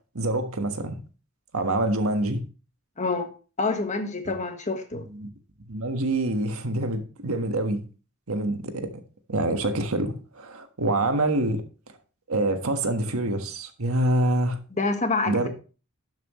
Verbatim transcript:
ذا روك مثلا، عم عمل جومانجي. اه اه جومانجي طبعا شفته. جومانجي جامد جامد قوي، جامد آه، يعني بشكل حلو. وعمل فاست اند فيوريوس، ياه. ده سبع ده اجزاء.